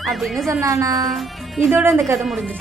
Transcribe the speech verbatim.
அப்படின்னு சொன்னானா. இதோட இந்த கதை முடிஞ்சிச்சு.